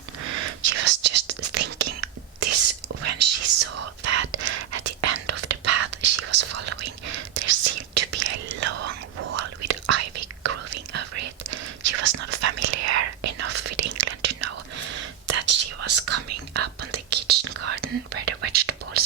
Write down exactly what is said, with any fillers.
She was just thinking this when she saw that at the end of the path she was following there seemed to be a long wall with ivy growing over it. She was not familiar enough with England to know that she was coming up on the kitchen garden where the vegetables